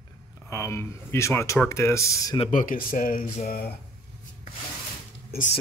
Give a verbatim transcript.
Um, you just want to torque this. In the book it says, uh, it